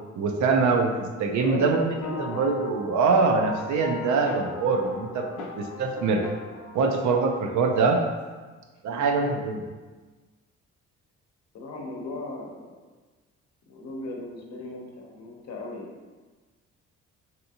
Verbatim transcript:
وسما وانستجم ده مهم جدا برضه اه نفسيا ده جبار. انت بتستثمر وقت فراغك في الحوار ده، ده حاجه مهمه. صراحة الموضوع الموضوع بيبقى بالنسبة لي ممتع ممتع أوي.